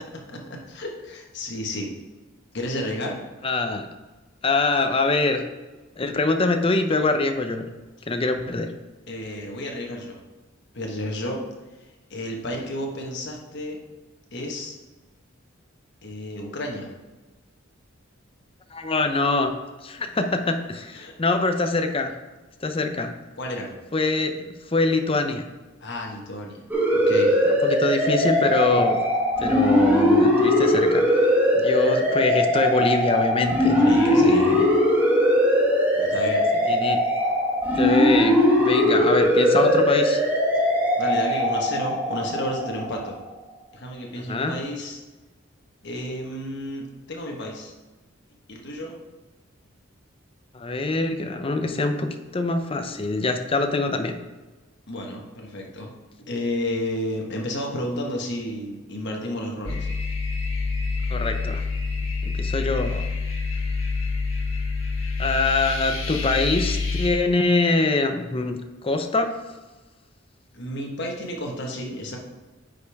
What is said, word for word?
Sí, sí. ¿Quieres arriesgar? Ah, ah, a ver, eh, pregúntame tú y luego arriesgo yo, que no quiero perder. Eh, voy a arriesgar yo. Voy a arriesgar yo. El país que vos pensaste es eh, Ucrania. No, no. No, pero está cerca, está cerca. ¿Cuál era? Fue, fue Lituania. Ah, Lituania. Ok. Un poquito difícil, pero, pero estuviste cerca. Yo, pues, esto es Bolivia, obviamente. Bolivia, sí. Está bien. Tiene, eh, venga, a ver, piensa otro país. Dale, dale, uno a cero. uno a cero, ahora se te lo empato. Déjame que piense un Ajá. país. Em, tengo mi país. ¿Y el tuyo? A ver, que- uno que sea un poquito más fácil. Ya, ya lo tengo también. Bueno, perfecto. Eh, empezamos preguntando si invertimos los roles. Correcto. Empiezo yo. Ah, ¿tu país tiene mm, costa? Mi país tiene costa, sí, exacto.